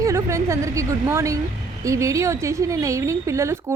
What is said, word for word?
Hello friends, అందరికీ good morning. ఈ video వచ్చేసి నిన్న ఈవినింగ్ పిల్లలు స్కూల్